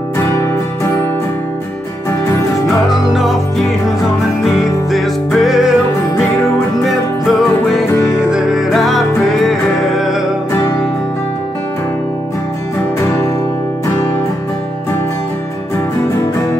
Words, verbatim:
There's not enough years underneath this belt for me to admit the way that I feel.